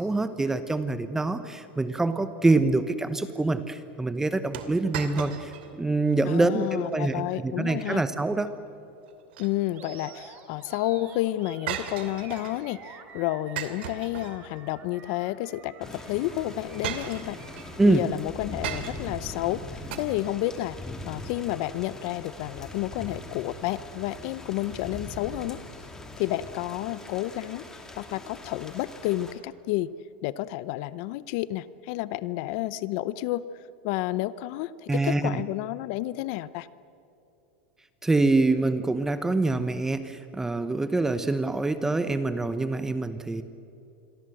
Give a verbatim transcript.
hết, chỉ là trong thời điểm đó mình không có kìm được cái cảm xúc của mình, mà mình gây tác động vật lý lên em thôi, ừm, À, dẫn đến một cái mối quan ra hệ vậy, thì nó đúng rồi đang khá là ha. xấu đó. Ừm, vậy là, ờ, sau khi mà những cái câu nói đó nè, rồi những cái, a, hành động như thế, cái sự tác động vật lý của bạn đến với em á, bây giờ Ừm. là mối quan hệ rất là xấu. Thế thì hông biết là, ờ, khi mà bạn nhận ra được rằng là cái mối quan hệ của bạn và em của mình trở nên xấu hơn á, thì bạn có cố gắng hoặc là có thử bất kỳ một cái cách gì để có thể, gọi là, nói chuyện nè, hay là bạn đã xin lỗi chưa? Và nếu có á, thì cái kết quả À. của nó nó đã như thế nào ta? Thì mình cũng đã có nhờ mẹ, ờ, gửi cái lời xin lỗi tới em mình rồi, nhưng mà em mình thì